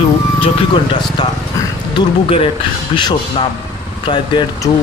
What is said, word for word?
জকিগঞ্জ রাস্তা দুর্ভোগের এক বিশদ নাম। প্রায় দেড় যুগ